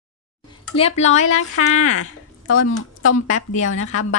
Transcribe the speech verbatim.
เรียบร้อยแล้วค่ะต้มต้มแป๊บเดียวนะคะ